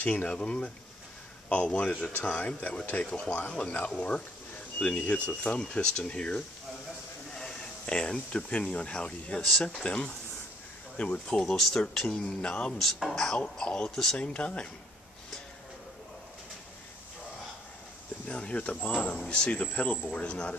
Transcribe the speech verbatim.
fifteen of them, all one at a time. That would take a while and not work. But then he hits the thumb piston here, and depending on how he has set them, it would pull those thirteen knobs out all at the same time. Then down here at the bottom, you see the pedal board is not